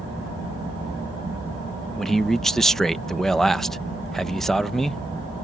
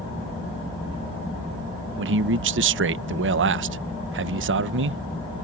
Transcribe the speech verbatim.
When he reached the strait, the whale asked, "Have you thought of me?"